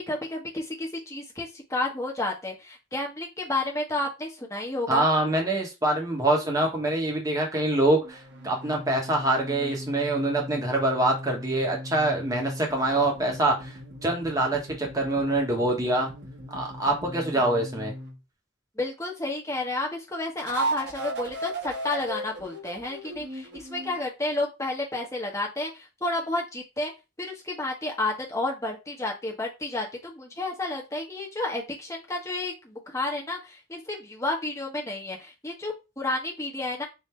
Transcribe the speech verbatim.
कभी कभी किसी किसी चीज के शिकार हो जाते हैं। गैम्बलिंग के बारे में तो आपने सुना ही होगा। हाँ, मैंने इस बारे में बहुत सुना है, मैंने ये भी देखा कई लोग अपना पैसा हार गए इसमें, उन्होंने अपने घर बर्बाद कर दिए, अच्छा मेहनत से कमाया हुआ पैसा चंद लालच के चक्कर में उन्होंने डुबो दिया। आ, आपको क्या सुझाव है इसमें? बिल्कुल सही कह रहे हैं आप। इसको वैसे आम भाषा में बोले तो सट्टा लगाना बोलते हैं कि नहीं। इसमें क्या करते हैं लोग, पहले पैसे लगाते हैं, थोड़ा बहुत जीतते हैं, फिर उसके बाद ये आदत और बढ़ती जाती है बढ़ती जाती है। तो मुझे ऐसा लगता है कि ये जो एडिक्शन का जो एक बुखार है ना, ये सिर्फ युवा पीढ़ियों में नहीं है, ये जो पुरानी पीढ़ियां है ना,